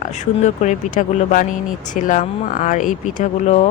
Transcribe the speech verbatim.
সুন্দর করে পিঠাগুলো বানিয়ে নিচ্ছিলাম। আর এই পিঠাগুলো